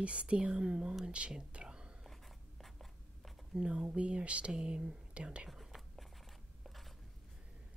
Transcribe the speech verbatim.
Stiamo in centro. No, we are staying downtown.